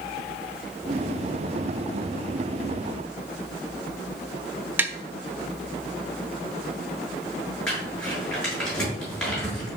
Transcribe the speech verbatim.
(no speech)